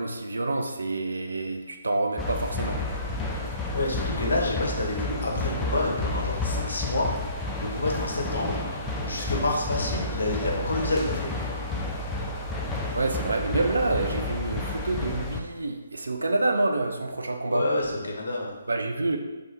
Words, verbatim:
aussi violent, c'est tu t'en remets pas forcément. Ouais, et là j'ai resté avec lui après le combat, pendant cinq six mois, le combat en septembre, jusqu'au mars passé, il a été à colonisation. Ouais, c'est vrai que là, et c'est au Canada, non, son prochain combat? Ouais, ouais, c'est au Canada. Bah j'ai vu,